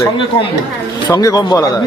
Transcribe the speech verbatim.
সঙ্গে কম্বো সঙ্গে কম্বো আলাদা।